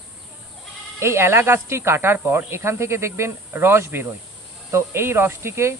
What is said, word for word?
এই এলা গাছটি কাটার পর এখান থেকে দেখবেন রস বেরোয়, তো এই রসটিকে